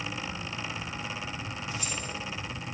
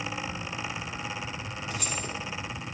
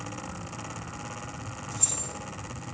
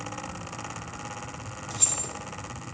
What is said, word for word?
(no speech)